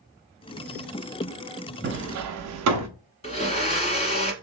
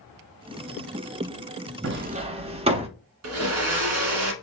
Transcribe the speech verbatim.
(no speech)